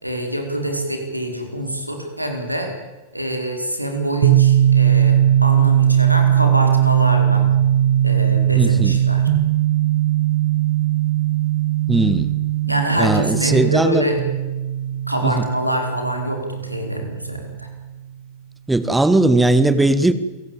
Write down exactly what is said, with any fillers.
eee, yapı destekleyici unsur hem de, eee, sembolik, eee, anlam içeren kabartmalarla, eee, Hı hı. bezemişler. Hımm. Yani Ya, Erciyes'in şeyden de böyle Hı hı. kabartmalar falan yoktu T'lerin üzerinde. Yok, anladım. Yani, yine belli